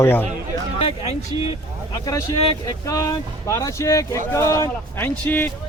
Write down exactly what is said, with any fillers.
ऐंशी, अकराशे एक, एक्कावन्न, बाराशे एक, एक्कावन्न, ऐंशी,